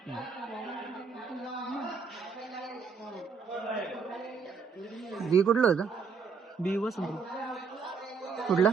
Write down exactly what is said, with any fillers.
B कुठलं होतं? B वसंत. कुठला?